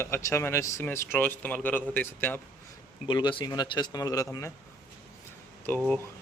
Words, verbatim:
अच्छा मैंने इसमें स्ट्रॉ इस्तेमाल करा था, देख सकते हैं आप। बुल का सीमन अच्छा इस्तेमाल करा था हमने। तो